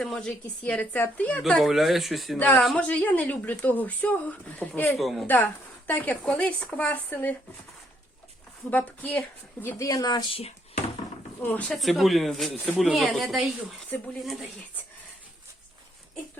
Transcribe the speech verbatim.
Може, якісь є рецепти. Я Добавляє так, щось інакше. Да, може, я не люблю того всього. По-простому. Да, так, як колись квасили бабки, діди наші. О, ще цибулі тут... не, цибулі Ні, не даю. Цибулі не дається. І тут